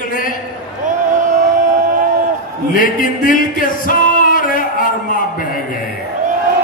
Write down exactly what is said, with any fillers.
लेकिन दिल के सारे अरमा बह गए।